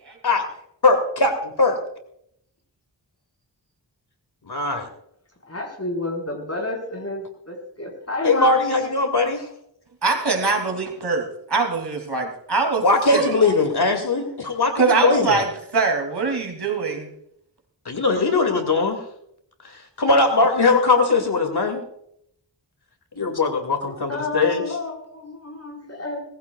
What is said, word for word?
I hurt Captain Burt. My. Ashley was the butter to his biscuits. Hi, hey, Marty, how you doing, buddy? I could not believe Kurt. I was just like, I was. Why can't you believe him, Ashley? Why? Because I was like, sir, what are you doing? You know, you know what he was doing. Come on up, Martin. Have a conversation with us, man. You're more than welcome to come to the stage.